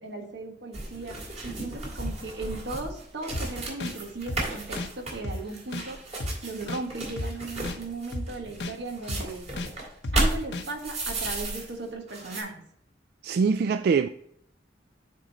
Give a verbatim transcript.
en el C de policía, y pienso que como que en todos, todos ejercen entre sí ese contexto que de algún punto los rompe y llegan a un, un momento de la historia en donde algo les pasa a través de estos otros personajes. Sí, fíjate,